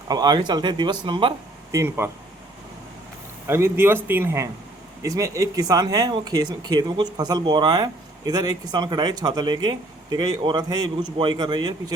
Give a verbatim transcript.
अब आगे चलते हैं दिवस नंबर तीन पर। अभी दिवस तीन है, इसमें एक किसान है वो खेत खेत में कुछ फसल बो रहा है। इधर एक किसान खड़ा है छाता लेके, ठीक है। ये औरत है, ये भी कुछ बुआई कर रही है। पीछे